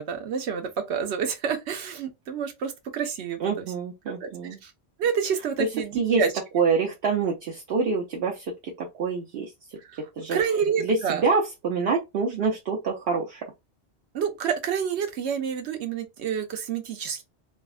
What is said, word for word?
Да, зачем это показывать? Ты можешь просто покрасивее потом всё Мгм, показать. мгм. Ну, это чисто вот То есть такие всё-таки есть девчачьи. такое, рихтануть истории у тебя всё-таки такое есть. Всё-таки это же Крайне для редко. себя вспоминать нужно что-то хорошее. Ну, кра крайне редко, я имею в виду именно т э, косметические